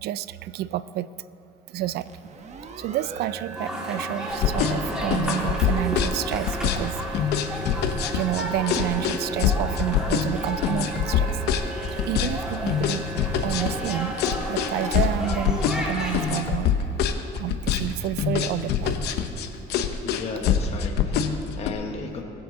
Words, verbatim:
just to keep up with the society. So this cultural pre- pressure sort of turns into financial stress because you know then financial stress often also becomes emotional stress. So even if two people are the same, the culture around them determines whether um, they feel fulfilled or deprived. Yeah, that's right. And eco-